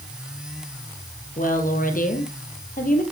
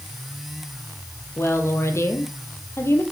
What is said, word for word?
Well, Laura dear, have you looked